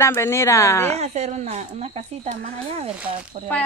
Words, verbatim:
necesitan venir a... Hacer una, una casita más allá, ¿verdad? Por